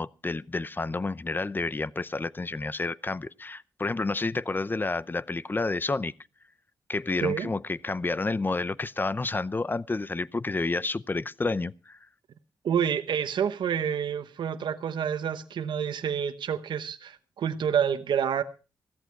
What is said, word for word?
del, del fandom en general deberían prestarle atención y hacer cambios. Por ejemplo, no sé si te acuerdas de la, de la película de Sonic, que pidieron que Sí, como que cambiaron el modelo que estaban usando antes de salir porque se veía súper extraño. uy, eso fue, fue otra cosa de esas que uno dice choques cultural gran.